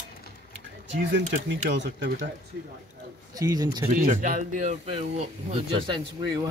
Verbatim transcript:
चीज एंड चटनी क्या हो सकता है बेटा? चीज एंड चटनी डाल दिया पे वो जो सेंसबरी